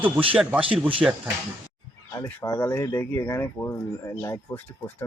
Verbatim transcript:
তো বসিরহাট বাসির বসিরহাট থাকবে। আরে সকালে দেখি এখানে লাইট পোস্টে পোস্টার